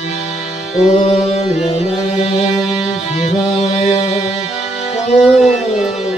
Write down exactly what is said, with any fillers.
Om Namah Shivaya. Om